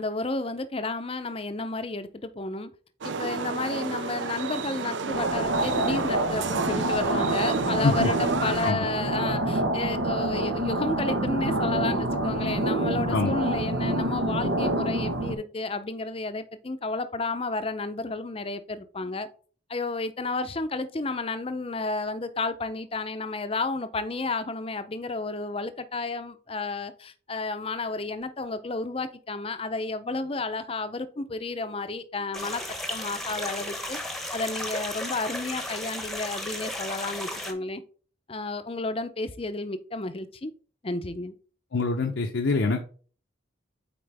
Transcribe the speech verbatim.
அந்த உறவு வந்து கெடாமல் நம்ம என்ன மாதிரி எடுத்துகிட்டு போகணும். இப்போ இந்த மாதிரி நம்ம நண்பர்கள் நட்பு வட்டாரத்திலே திடீர் நட்பு அப்படின்னு சொல்லிட்டு வருவாங்க. பல வருடம் பல அ எ ஒ யுகம் கழித்துன்னே சொல்லலாம்னு வச்சுக்கோங்களேன். நம்மளோட ஆமா. சூழ்நிலை என்ன, நம்ம வாழ்க்கை முறை எப்படி இருக்கு அப்படிங்கிறது எதை பத்தியும் கவலைப்படாம வர்ற நண்பர்களும் நெறைய பேர் இருப்பாங்க. ஐயோ! இத்தன வருஷம் கழிச்சு நம்ம நண்பன் அ வந்து கால் பண்ணிட்டானே, நம்ம ஏதாவது ஒண்ணு பண்ணியே ஆகணுமே அப்படிங்கிற ஒரு வலுக்கட்டாயம் அ அ மான ஒரு எண்ணத்த உங்களுக்குள்ள உருவாக்கிக்காம, அத எவ்வளவு அழகா அவருக்கும் புரியிற மாரி அ மனக்கஷ்டம் ஆகாத அளவுக்கு, அத நீங்க ரொம்ப அருமையா கையாண்டீங்க அப்படின்னே சொல்லலாம்னு வச்சுக்கோங்களேன். அ உங்களுடன் பேசியதில் மிக்க மகிழ்ச்சி. நன்றிங்க. உங்களுடன் பேசியதில் எனக்கு